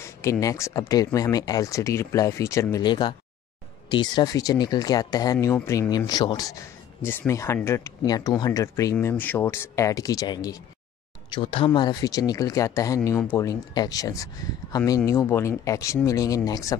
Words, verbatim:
कि next update में हमें L C D reply feature मिलेगा। तीसरा फ़ीचर निकल के आता है न्यू प्रीमियम शॉट्स, जिसमें हंड्रेड या two hundred premium shots add की जाएंगी। चौथा हमारा फ़ीचर निकल के आता है न्यू बॉलिंग एक्शंस। हमें न्यू बॉलिंग एक्शन मिलेंगे नेक्स्ट